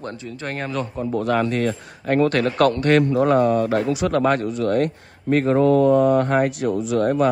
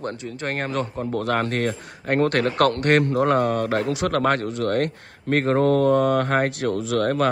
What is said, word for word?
vận chuyển cho anh em rồi. Còn bộ dàn thì anh có thể là cộng thêm, đó là đẩy công suất là ba triệu rưỡi, micro hai triệu rưỡi và